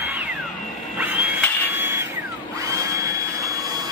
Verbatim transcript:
(no speech)